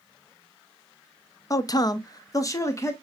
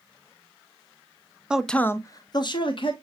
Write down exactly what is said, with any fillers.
Oh, Tom, they'll surely catch